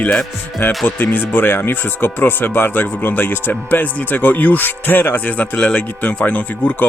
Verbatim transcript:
chwilę pod tymi zbrojami. Wszystko proszę bardzo, jak wygląda jeszcze bez niczego. Już teraz jest na tyle legitną, fajną figurką.